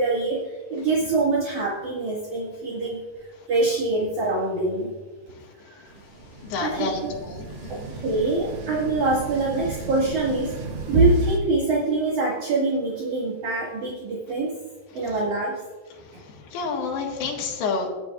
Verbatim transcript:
It gives so much happiness when you feel the fresh air surrounding. And That, I, that's okay, and the last one, the next question is, do you think recycling is actually making an impact, big difference in our lives? Yeah, well, I think so.